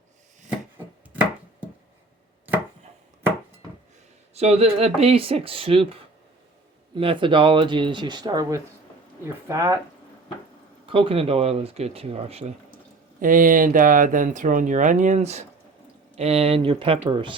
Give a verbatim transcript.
So the, the basic soup methodology is you start with your fat. Coconut oil is good too, actually. And uh, then throw in your onions and your peppers.